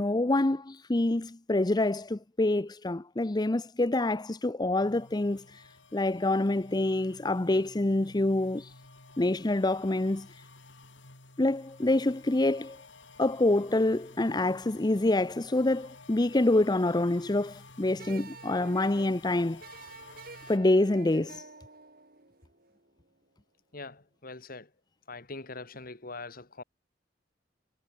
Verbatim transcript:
No one feels pressurized to pay extra. Like they must get the access to all the things, like government things, updates in few national documents. Like they should create a portal and access, easy access, so that we can do it on our own instead of wasting our money and time for days and days. Yeah, well said. Fighting corruption requires a